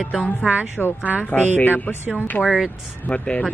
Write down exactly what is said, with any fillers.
Itong Fasho Cafe, Cafe. Tapos yung Quartz Hotel.